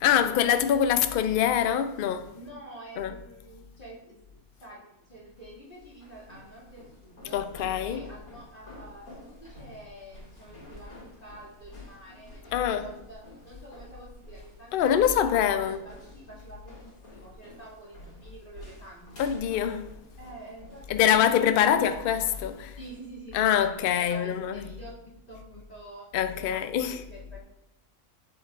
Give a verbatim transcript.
Ah, quella tipo quella scogliera? No. No, è, Ah, mm, cioè, sai, c'è il Tenerife è divisa a nord e a sud Ok. e a, no- a- a sud c'è diciamo il clima più caldo, il mare, mentre a Ah, nord, non so come te lo spiegare, ah, non lo quest'anno sapevo. a Sci faceva freddissimo, ce ne stavamo con i giubbini proprio pesanti. Oddio. Eh, Ed infatti eravate preparati a questo? sì, sì, sì, sì, sì, Ah, sì, ok, guardavo meno tutti i male. video, TikTok, un po' Ok. per, per